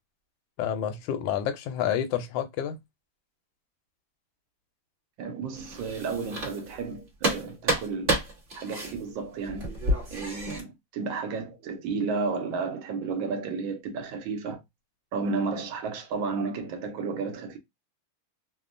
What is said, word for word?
فما شو ما عندكش اي ترشيحات كده؟ يعني بص، الأول أنت بتحب تاكل حاجات إيه بالظبط يعني؟ إيه، تبقى حاجات تقيلة ولا بتحب الوجبات اللي هي بتبقى خفيفة؟ رغم إن أنا مرشحلكش طبعا إنك أنت تاكل وجبات خفيفة.